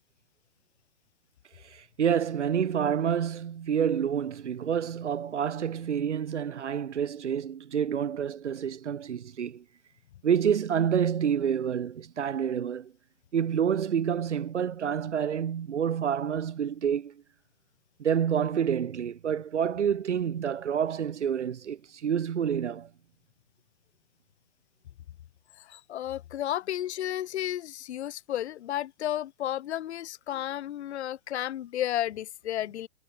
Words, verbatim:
Yes, many farmers fear loans because of past experience and high interest rates. They don't trust the systems easily, which is understandable. Standardable. If loans become simple, transparent, more farmers will take them confidently. But what do you think the crops insurance? It's useful enough. Uh, crop insurance is useful, but the problem is calm, uh, clamp uh, dis- uh, delay.